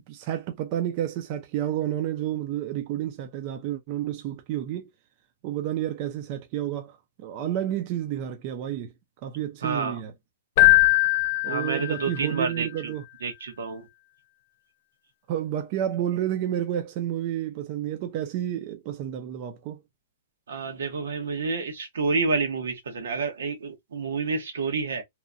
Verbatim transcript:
Set पता नहीं कैसे सेट किया होगा उन्होंने, जो मतलब रिकॉर्डिंग सेट है जहाँ पे उन्होंने शूट की होगी, वो पता नहीं यार कैसे सेट किया होगा। अलग ही चीज दिखा रखी है भाई, काफी अच्छी मूवी हाँ है। हाँ, और मैंने तो दो बाकी तीन बार हॉलीवुड देख का चु तो देख चुका हूँ। हाँ, बाकी आप बोल रहे थे कि मेरे को एक्शन मूवी पसंद नहीं है, तो कैसी पसंद है मतलब आपको? आ, देखो भाई, मुझे स्टोरी वाली मूवीज पसंद है। अगर एक मूवी में स्टोरी है